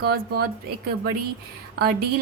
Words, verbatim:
because बहुत एक बड़ी डील